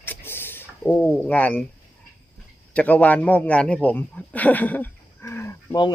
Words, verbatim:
โอ้งานจักรวาลมอบงานให้ผมมอบ